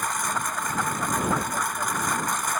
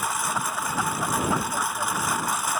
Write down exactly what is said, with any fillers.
(no speech)